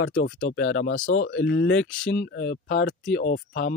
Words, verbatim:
Party of Ethiopia Ramaso election uh, party of P A M